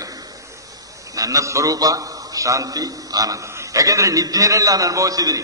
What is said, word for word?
ನನ್ನ ಸ್ವರೂಪ ಶಾಂತಿ ಆನಂದ. ಯಾಕೆಂದ್ರೆ ನಿದ್ದೆಯನ್ನೆಲ್ಲ ನಾನು ಅನುಭವಿಸಿದ್ದೀನಿ.